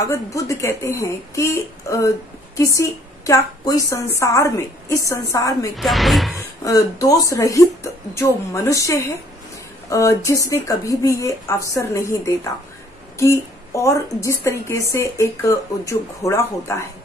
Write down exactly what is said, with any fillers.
भगवत बुद्ध कहते हैं कि आ, किसी क्या कोई संसार में इस संसार में क्या कोई दोष रहित जो मनुष्य है जिसने कभी भी ये अवसर नहीं देता कि और जिस तरीके से एक जो घोड़ा होता है